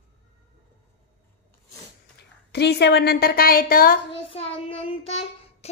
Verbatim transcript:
Three सेवन नंतर काय येतं? थ्री सेवन नंतर